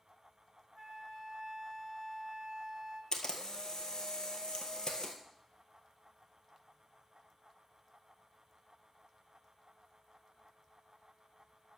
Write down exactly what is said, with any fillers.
(no speech)